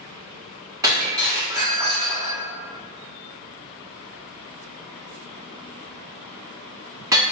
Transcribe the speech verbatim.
(no speech)